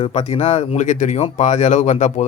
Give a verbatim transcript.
பார்த்தீங்கன்னா உங்களுக்கே தெரியும், பாதி அளவுக்கு வந்தால் போதும்.